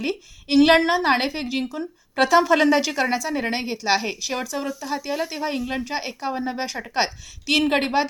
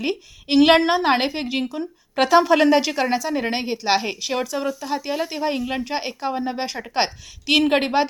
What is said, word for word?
इंग्लंडनं नाणेफेक जिंकून प्रथम फलंदाजी करण्याचा निर्णय घेतला आहे। शेवटचं वृत्त हाती आलं तेव्हा इंग्लंडच्या एकावन्नाव्या षटकात तीन गडी बाद